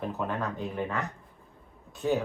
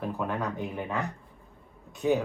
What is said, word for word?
เป็นคนแนะนำเองเลยนะโอเค